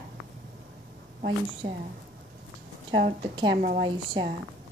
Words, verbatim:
Why you shy? Tell the camera why you shy.